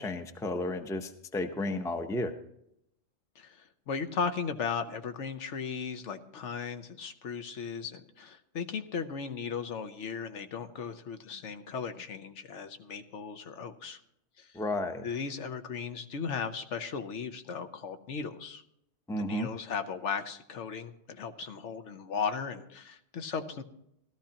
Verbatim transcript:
change color and just stay green all year. Well, you're talking about evergreen trees like pines and spruces, and they keep their green needles all year and they don't go through the same color change as maples or oaks. Right. These evergreens do have special leaves, though, called needles. The Mm-hmm. needles have a waxy coating that helps them hold in water, and this helps them